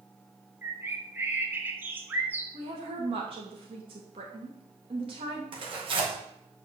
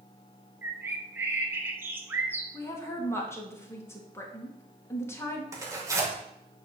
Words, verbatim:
We have heard much of the fleets of Britain, and the time